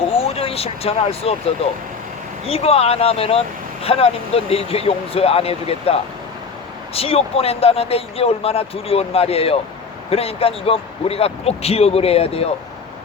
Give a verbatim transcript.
모든 실천할 수 없어도 이거 안 하면은 하나님도 내 죄 용서 안 해주겠다, 지옥 보낸다는데 이게 얼마나 두려운 말이에요. 그러니까 이거 우리가 꼭 기억을 해야 돼요.